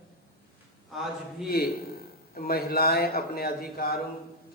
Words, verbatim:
आज भी महिलाएं अपने अधिकारों